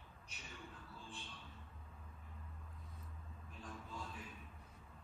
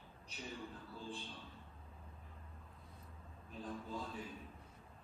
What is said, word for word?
c'era una cosa nella quale